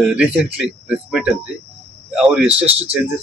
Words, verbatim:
recently press meet ಅಲ್ಲಿ ಅವ್ರು ಎಷ್ಟೆಷ್ಟು ಚೇಂಜಸ್